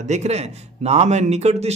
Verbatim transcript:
देख रहे हैं, नाम है निकट